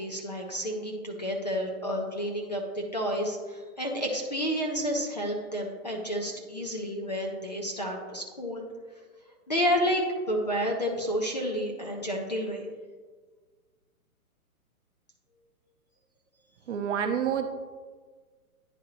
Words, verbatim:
like singing together or cleaning up the toys, and experiences help them adjust easily when they start the school. They are like prepare them socially and gentle way. One more